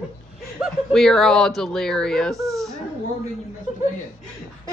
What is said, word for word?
We are all delirious. How in the world did you miss the bed?